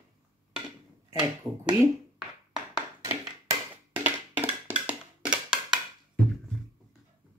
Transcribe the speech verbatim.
ecco qui,